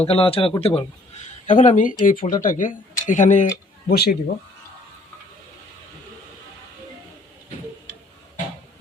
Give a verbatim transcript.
হালকা নাড়াচাড়া করতে পারবো। এখন আমি এই ফোল্ডারটাকে এখানে বসিয়ে দিব।